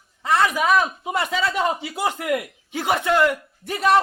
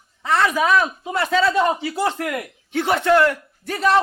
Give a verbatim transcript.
আর জান তোমার সেরা দেহ কি করছে কি করছে জিগাও